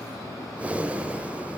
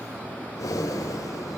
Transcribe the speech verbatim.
(no speech)